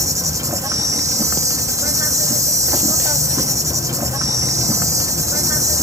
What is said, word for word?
(no speech)